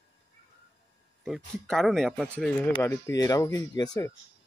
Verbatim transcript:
তো কি কারণে আপনার ছেলে এইভাবে বাড়িতে, এরাও কি গেছে?